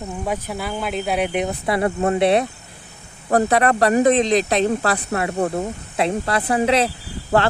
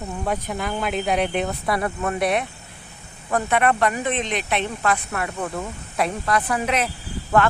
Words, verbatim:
ತುಂಬ ಚೆನ್ನಾಗಿ ಮಾಡಿದ್ದಾರೆ ದೇವಸ್ಥಾನದ ಮುಂದೆ. ಒಂಥರ ಬಂದು ಇಲ್ಲಿ ಟೈಮ್ ಪಾಸ್ ಮಾಡ್ಬೋದು. ಟೈಮ್ ಪಾಸ್ ಅಂದರೆ ವಾಕ್